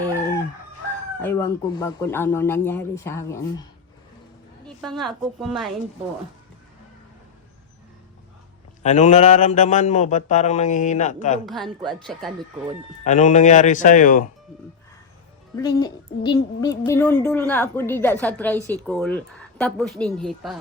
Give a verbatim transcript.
Eh, aywan ko ba kung ano nangyari sa akin. Hindi pa nga ako kumain po. Anong nararamdaman mo? Ba't parang nanghihina ka? Dughan ko at saka likod. Anong nangyari sa'yo? Bin, bin, binundol nga ako dito sa tricycle. Tapos dinhi pa.